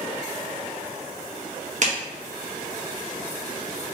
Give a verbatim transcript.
(no speech)